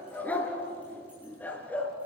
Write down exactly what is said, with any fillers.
(no speech)